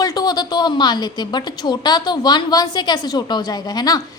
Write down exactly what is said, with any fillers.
Equal to होता तो हम मान लेते, बट छोटा तो वन वन से कैसे छोटा हो जाएगा, है ना।